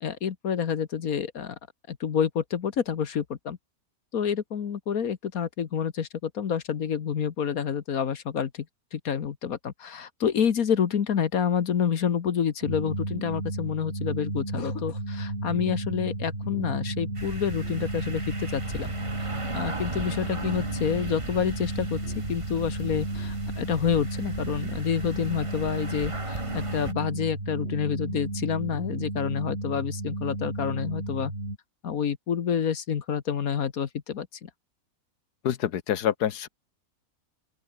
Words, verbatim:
অ্যা এরপরে দেখা যেত যে আ একটু বই পড়তে, পড়তে তারপর শুয়ে পড়তাম। তো এরকম করে একটু তাড়াতাড়ি ঘুমানোর চেষ্টা করতাম। দশ টার দিকে ঘুমিয়ে পড়লে দেখা যেত যে আবার সকাল ঠিক, ঠিক টাইমে উঠতে পারতাম। তো এই যে, যে রুটিনটা না এটা আমার জন্য ভীষণ উপযোগী ছিল এবং রুটিনটা আমার কাছে মনে হচ্ছিল বেশ গোছালো। তো আমি আসলে এখন না সেই পূর্বের রুটিনটাতে আসলে ফিরতে চাচ্ছিলাম। আ কিন্তু বিষয়টা কি হচ্ছে যতবারই চেষ্টা করছি কিন্তু আসলে আ এটা হয়ে উঠছে না। কারণ দীর্ঘদিন হয়তোবা এই যে একটা বাজে একটা রুটিনের ভিতর দিয়ে ছিলাম না? যে কারণে হয়তোবা বিশৃঙ্খলতার কারণে হয়তোবা আ ওই পূর্বের যে শৃঙ্খলাতে মনে হয় হয়তোবা ফিরতে পারছি না। বুঝতে পেরেছি। আসলে আপনার স